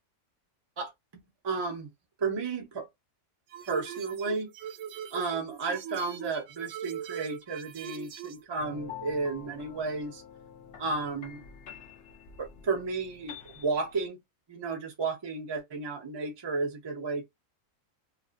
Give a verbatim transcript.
Uh, um, for me per- personally, um, I've found that boosting creativity can come in many ways. Um, for, for me, walking, you know, just walking, getting out in nature is a good way